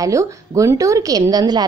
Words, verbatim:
గుంటూరుకి ఎనిమిది వందల